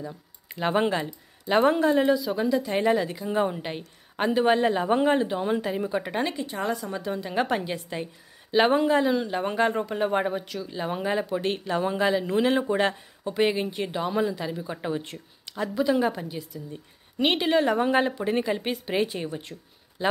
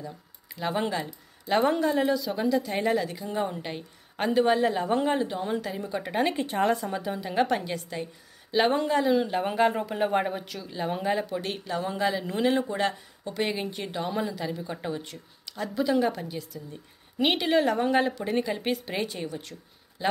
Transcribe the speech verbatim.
లవంగాలు. లవంగాలలో సుగంధ తైలాలు అధికంగా ఉంటాయి. అందువల్ల లవంగాలు దోమలను తరిమి కొట్టడానికి చాలా సమర్థవంతంగా పనిచేస్తాయి. లవంగాలను లవంగాల రూపంలో వాడవచ్చు. లవంగాల పొడి, లవంగాల నూనెలను కూడా ఉపయోగించి దోమలను తరిమి కొట్టవచ్చు. అద్భుతంగా పనిచేస్తుంది. నీటిలో లవంగాల పొడిని కలిపి స్ప్రే చేయవచ్చు.